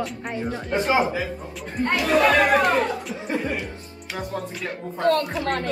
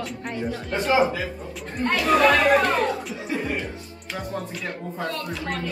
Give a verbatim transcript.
Let's go! First one to get all five. Oh, come on.